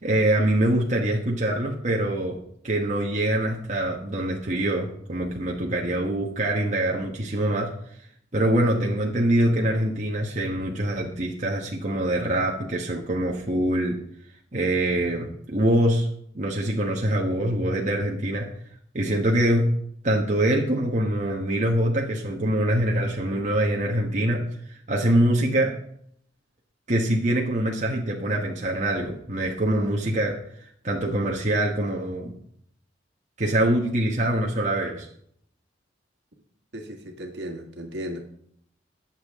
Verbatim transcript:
Eh, a mí me gustaría escucharlos, pero que no llegan hasta donde estoy yo. Como que me tocaría buscar, indagar muchísimo más. Pero bueno, tengo entendido que en Argentina sí hay muchos artistas así como de rap que son como full. Eh, Wos, no sé si conoces a Wos, Wos es de Argentina. Y siento que tanto él como, como Milo J, que son como una generación muy nueva allá en Argentina, hacen música que sí tiene como un mensaje y te pone a pensar en algo. No es como música tanto comercial como que sea utilizada una sola vez. Sí, sí, sí, te entiendo, te entiendo.